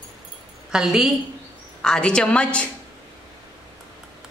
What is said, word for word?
हल्दी आधी चम्मच,